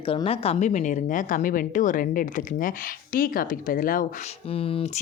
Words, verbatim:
இருக்கணும்னா கம்மி பண்ணிடுங்க. கம்மி பண்ணிட்டு ஒரு ரெண்டு எடுத்துக்கோங்க. டீ காப்பிக்கு பதிலாக